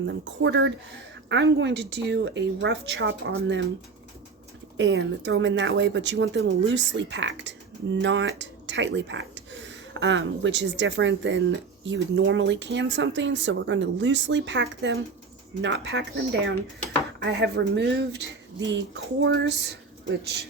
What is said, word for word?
them quartered. I'm going to do a rough chop on them and throw them in that way, but you want them loosely packed, not tightly packed, um, which is different than you would normally can something. So we're going to loosely pack them, not pack them down. I have removed the cores, which